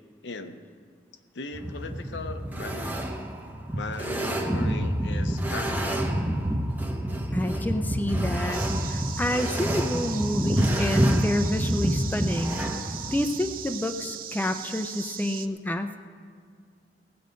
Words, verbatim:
in. The political maneuvering is happening. I can see that. I've seen the full movie and they're visually stunning. Do you think the books captures the same